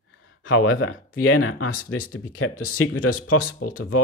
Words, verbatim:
However, Vienna asked for this to be kept as secret as possible to avoid